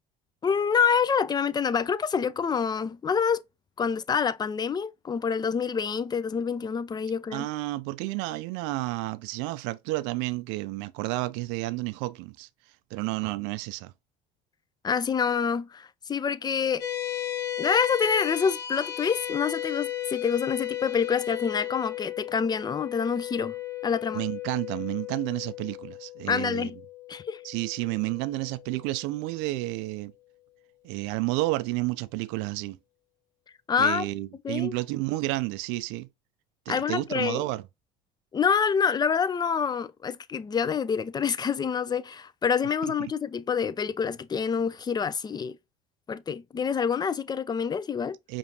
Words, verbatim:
Mm, no, es relativamente nueva. Creo que salió como más o menos cuando estaba la pandemia, como por el dos mil veinte, dos mil veintiuno, por ahí yo creo. Ah, porque hay una, hay una que se llama Fractura también, que me acordaba que es de Anthony Hawkins, pero no, no, no es esa. Ah, sí, no, no, no. Sí, porque no, eso tiene de esos plot twists. No sé te gus- si te gustan ese tipo de películas que al final como que te cambian, ¿no? Te dan un giro a la Me trama. encantan, me encantan esas películas. Eh, Ándale. sí, sí, me, me encantan esas películas, son muy de... eh, Almodóvar tiene muchas películas así, Ah, que, ok. que hay un plot twist muy grande, sí, sí. ¿Te, te ¿Alguna gusta que... Almodóvar? No, no, la verdad no, es que yo de directores casi no sé, pero sí me gustan mucho este tipo de películas que tienen un giro así fuerte. ¿Tienes alguna así que recomiendes igual?